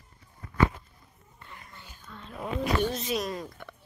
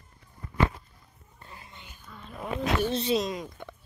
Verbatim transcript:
Oh my god, I'm losing.